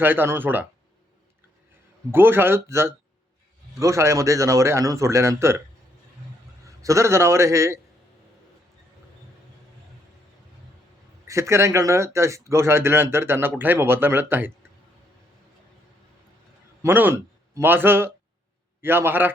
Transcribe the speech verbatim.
शाळेत आणून सोडा. गोशाळेत ज गोशाळेमध्ये जनावरे आणून सोडल्यानंतर सदर जनावरे हे शेतकऱ्यांकडनं त्या गोशाळेत दिल्यानंतर त्यांना कुठलाही मोबदला मिळत नाहीत. म्हणून माझं या महाराष्ट्र